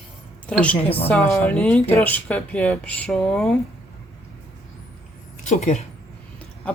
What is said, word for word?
Troszkę soli, troszkę pieprzu. Cukier.